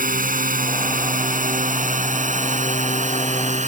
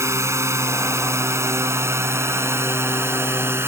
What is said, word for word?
(no speech)